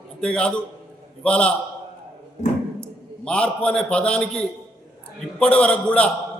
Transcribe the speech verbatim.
అంతేకాదు ఇవాళ మార్పు అనే పదానికి ఇప్పటి వరకు కూడా